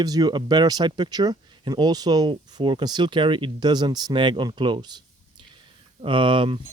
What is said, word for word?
gives you a better side picture, and also for concealed carry it doesn't snag on clothes. Um,